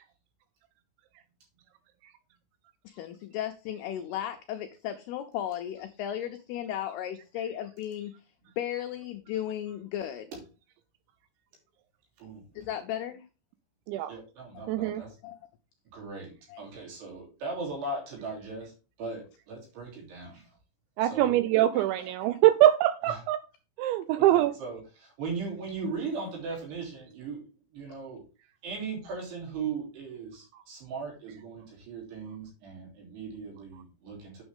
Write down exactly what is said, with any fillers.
suggesting a lack of exceptional quality, a failure to stand out, or a state of being barely doing good. Ooh. Is that better? Yeah. yeah no, no, mm-hmm. no, that's great. Okay, so that was a lot to digest, but let's break it down. I so, feel mediocre right now. okay, so when you when you read on the definition, you you know any person who is smart is going to hear things and immediately look into